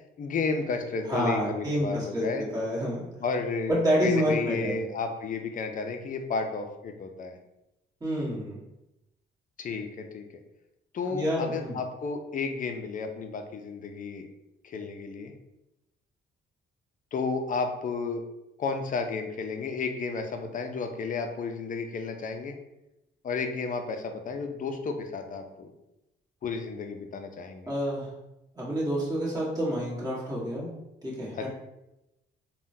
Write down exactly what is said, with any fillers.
Game का stress भले ही हाँ, गेम का कभी-कभार हो स्ट्रेस जाए रहता है। और बट दैट कहीं इज़ न कहीं मच बेटर। ये आप ये भी कहना चाह रहे हैं कि ये पार्ट ऑफ इट होता है। हुँ। ठीक है, ठीक है। तो अब यार अगर हुँ, आपको एक गेम मिले अपनी बाकी ज़िंदगी खेलने के लिए, तो आप कौन-सा गेम खेलेंगे? एक गेम ऐसा बताएँ जो अकेले आप पूरी ज़िंदगी खेलना चाहेंगे और एक गेम आप ऐसा बताएँ जो दोस्तों के साथ आप पूरी ज़िंदगी बिताना चाहेंगे। अ, अपने दोस्तों के साथ तो माइनक्राफ्ट हो गया, ठीक है? अ